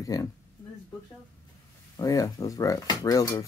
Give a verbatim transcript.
You can. This bookshelf? Oh yeah, those ra rails are